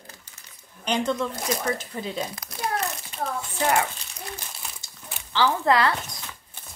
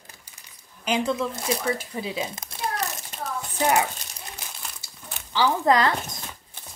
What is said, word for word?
and the little dipper to put it in. So, all that